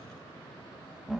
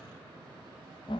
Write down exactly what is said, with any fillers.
(no speech)